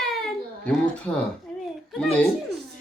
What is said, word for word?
Yumurta. Evet. Bu ne?